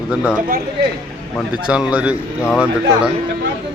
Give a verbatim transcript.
ഇതിൻ്റെ വണ്ടിച്ചാനുള്ളൊരു ആളുണ്ട് ഇവിടെ.